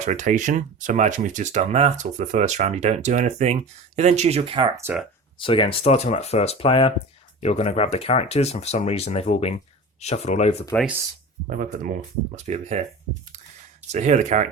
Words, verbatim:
rotation. So imagine we've just done that, or for the first round you don't do anything. You then choose your character. So again, starting on that first player, you're going to grab the characters, and for some reason they've all been shuffled all over the place. Where have I put them all? Must be over here. So here are the characters.